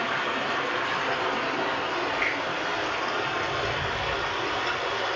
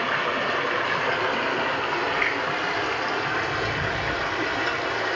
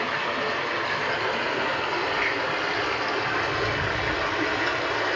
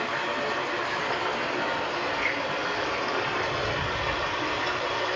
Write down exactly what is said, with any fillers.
(no speech)